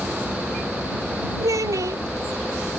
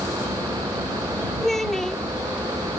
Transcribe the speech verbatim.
Nene.